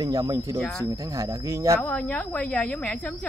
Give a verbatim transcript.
Nhà mình thì đội trưởng Thanh Hải đã ghi nhận. Thảo ơi nhớ quay về với mẹ sớm sớm.